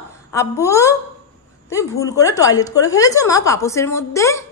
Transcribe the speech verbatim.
আব্বু তুমি ভুল করে টয়লেট করে ফেলেছো মা পাপোসের মধ্যে।